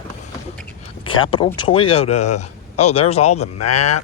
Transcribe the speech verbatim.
Capital Toyota. Oh, there's all the mats.